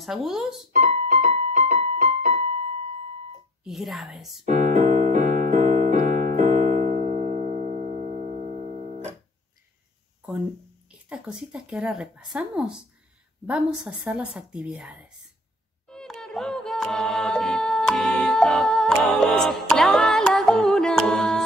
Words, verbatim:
agudos y graves. Con estas cositas que ahora repasamos, vamos a hacer las actividades. La laguna.